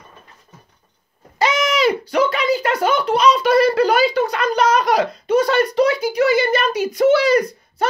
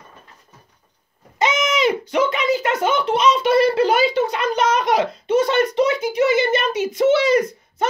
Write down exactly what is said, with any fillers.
Ey, so kann ich das auch, du auf der Höhenbeleuchtungsanlage. Du sollst durch die Tür gehen, während die zu ist.